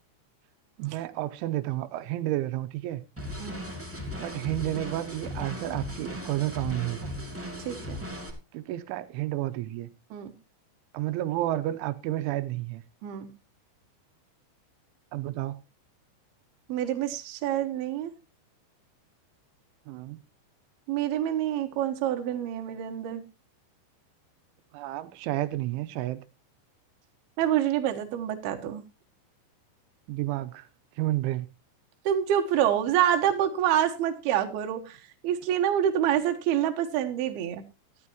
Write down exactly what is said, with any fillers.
मैं ऑप्शन देता हूँ, हिंट दे देता हूँ, ठीक है? हम्म, बट हिंट देने के बाद ये आंसर आपके स्कोर में काउंट नहीं होगा, ठीक है। क्योंकि इसका हिंट बहुत इजी है। हम्म। अब मतलब वो ऑर्गन आपके में शायद नहीं है। हम्म। अब बताओ। मेरे में शायद नहीं है। हाँ। मेरे में नहीं है, कौन सा ऑर्गन नहीं है मेरे अंदर? हाँ शायद नहीं है, शायद। मैं मुझे नहीं पता, तुम बता दो। दिमाग, ह्यूमन ब्रेन। तुम चुप रहो, ज्यादा बकवास मत क्या करो, इसलिए ना मुझे तुम्हारे साथ खेलना पसंद ही नहीं है।